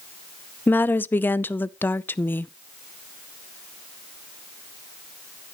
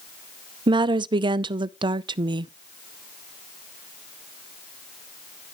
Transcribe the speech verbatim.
Matters began to look dark to me.